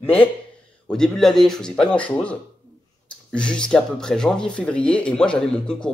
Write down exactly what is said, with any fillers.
Mais au début de l'année, je faisais pas grand-chose, jusqu'à peu près janvier-février, et moi j'avais mon concours